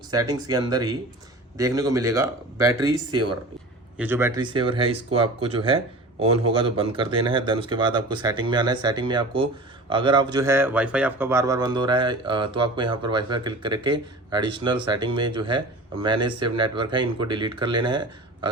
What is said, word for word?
Settings के अंदर ही देखने को मिलेगा बैटरी सेवर। ये जो बैटरी सेवर है इसको आपको जो है ऑन होगा तो बंद कर देना है। देन उसके बाद आपको सेटिंग में आना है। सेटिंग में आपको अगर आप जो है वाईफाई आपका बार बार बंद हो रहा है तो आपको यहाँ पर वाईफाई क्लिक करके एडिशनल सेटिंग में जो है मैनेज सेव नेटवर्क है इनको डिलीट कर लेना है।